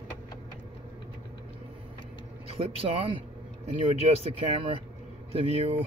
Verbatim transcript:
clips on, and you adjust the camera to view